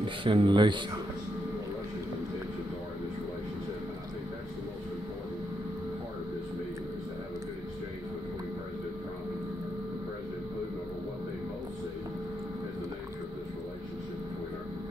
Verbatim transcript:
Bisschen Löcher.